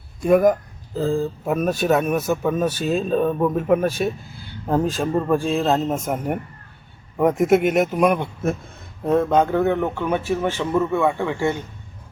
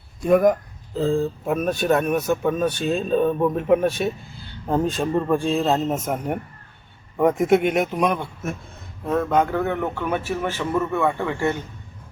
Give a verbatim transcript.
बघा पन्नासशे राणी मासा पन्नासशे बोंबील पन्नासशे आम्ही शंभर रुपयाचे राणी मासा आणल्या बघा. तिथं गेल्यावर तुम्हाला फक्त बागरगाव लोकल मच्छीला शंभर रुपये वाटा भेटेल.